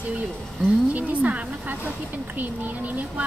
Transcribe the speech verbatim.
ซิลอยู่ชิ้นที่สามนะคะตัวที่เป็นครีมนี้อันนี้เรียกว่า